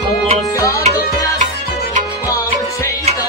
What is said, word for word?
我下的